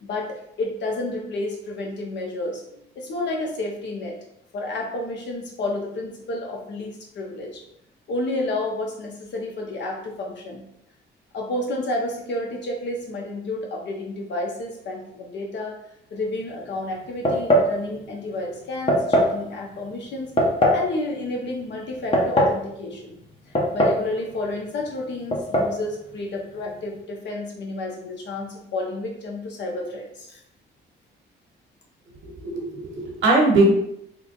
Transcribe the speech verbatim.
but it doesn't replace preventive measures. It's more like a safety net. For app permissions, follow the principle of least privilege. Only allow what's necessary for the app to function. A personal cybersecurity checklist might include updating devices, backing up data, reviewing account activity, running antivirus scans, checking app permissions, and en- enabling multi-factor authentication. By regularly following such routines, users create a proactive defense, minimizing the chance of falling victim to cyber threats. I'm big